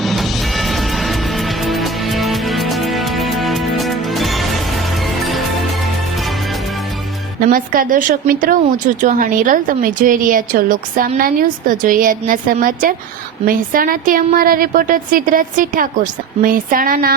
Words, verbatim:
નમસ્કાર દર્શક મિત્રો, હું છું ચૌહાણ હિરલ. તમે જોઈ રહ્યા છો લોકસામના ન્યૂઝ. તો જોઈએ આજના સમાચાર. મહેસાણાથી અમારા રિપોર્ટર સિદ્ધરાજસિંહ ઠાકોર. મહેસાણાના